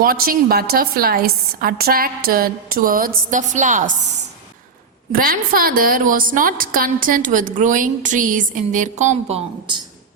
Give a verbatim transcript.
watching butterflies attracted towards the flowers. Grandfather was not content with growing trees in their compound.